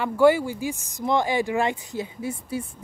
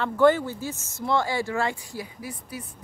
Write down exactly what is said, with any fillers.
I'm going with this small head right here. This this